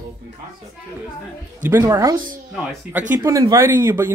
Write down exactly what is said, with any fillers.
Open concept too, isn't it? You been to our house? No, I see pictures. I keep on inviting you, but you